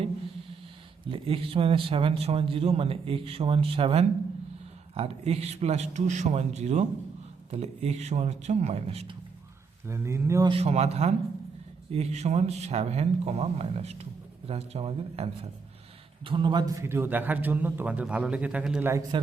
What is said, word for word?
x minus seven সমান zero মানে x সমান সেভেন আর x প্লাস টু সমান জিরো, তাহলে x সমান হচ্ছে মাইনাস টু। তাহলে নির্ণেয় সমাধান x সমান সেভেন কমা মাইনাস টু, এটা হচ্ছে আমাদের অ্যান্সার। ধন্যবাদ ভিডিও দেখার জন্য। তোমাদের ভালো লেগে থাকলে লাইক শেয়ার